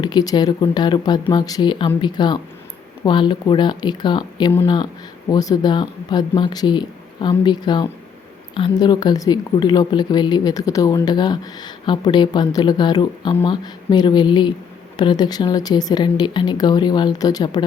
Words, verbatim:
ఊరికి చేరుకుంటారు పద్మాక్షి, అంబిక. వాళ్ళు కూడా ఇక యమున, వసుధ, పద్మాక్షి, అంబిక అందరూ కలిసి గుడి లోపలికి వెళ్ళి వెతుకుతూ ఉండగా అప్పుడే పంతులు గారు, అమ్మ మీరు వెళ్ళి ప్రదక్షిణలు చేసి రండి అని గౌరీ వాళ్ళతో చెప్పడం